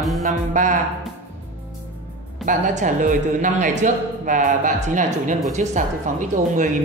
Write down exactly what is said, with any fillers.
năm ba. Bạn đã trả lời từ năm ngày trước và bạn chính là chủ nhân của chiếc sạc dự phòng X O mười nghìn